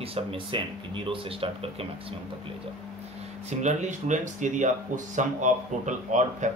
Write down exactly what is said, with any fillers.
सब में सेम कि जीरो से स्टार्ट करके मैक्सिमम तक ले जाओ। सिमिलरली स्टूडेंट्स, यदि आपको सम ऑफ टोटल ऑड फैक्टर